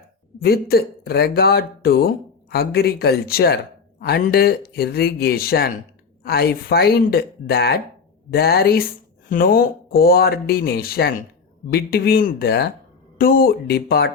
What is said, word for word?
with regard to agriculture and irrigation, I find that there is no coordination between the two departments.